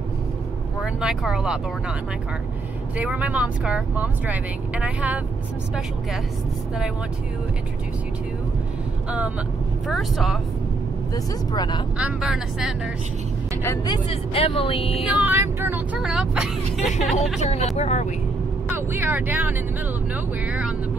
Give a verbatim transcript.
We're in my car a lot, but we're not in my car. Today we're in my mom's car. Mom's driving, and I have some special guests that I want to introduce you to. Um, first off, this is Brenna. I'm Brenna Sanders. And this is Emily. No, I'm Donald Turnup. Donald Turnup. Where are we? Oh, we are down in the middle of nowhere on the